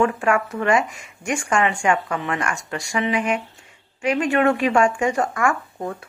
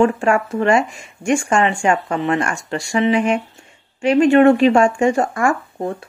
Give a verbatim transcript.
Mood प्राप्त हो रहा है, जिस कारण से आपका मन आज प्रसन्न है। प्रेमी जोड़ों की बात करें तो आपको